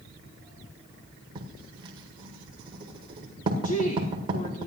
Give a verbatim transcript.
Gee!